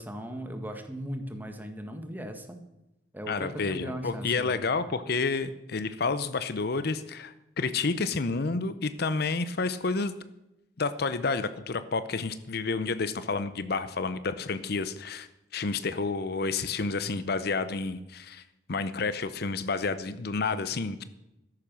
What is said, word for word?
ação eu gosto muito, mas ainda não vi essa. É Cara, outra que eu tenho que dar veja. uma Por- E é chance. legal porque ele fala dos bastidores, critica esse mundo e também faz coisas da atualidade, da cultura pop que a gente viveu um dia desses. Estão falando de barra, falando muito das franquias, filmes de terror, ou esses filmes assim, baseados em Minecraft, ou filmes baseados em- do nada, assim.